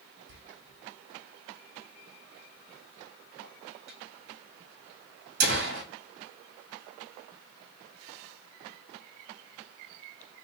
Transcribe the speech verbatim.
(no speech)